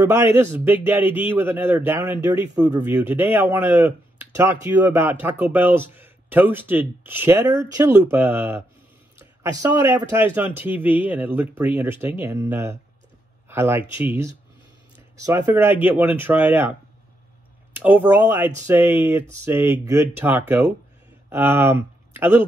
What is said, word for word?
Everybody, this is Big Daddy D with another Down and Dirty food review. Today I want to talk to you about Taco Bell's Toasted Cheddar Chalupa. I saw it advertised on T V and it looked pretty interesting, and uh, I like cheese. So I figured I'd get one and try it out. Overall, I'd say it's a good taco. Um, a little